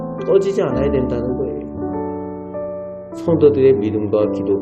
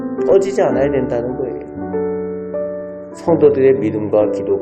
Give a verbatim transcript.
꺼지지 않아야 된다는 거예요. 성도들의 믿음과 기도